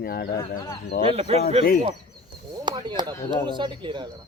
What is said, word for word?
ஆடா ஆடா ஓ மாட்டிங்கடா மூணு ஷாட் கிளியர் ஆகலடா